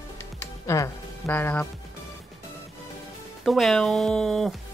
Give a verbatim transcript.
อ่าได้แล้วครับตู้แมว